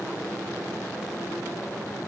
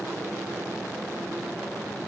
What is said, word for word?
(no speech)